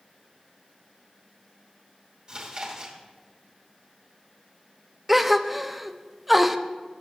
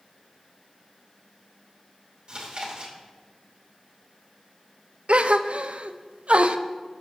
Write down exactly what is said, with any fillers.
(no speech)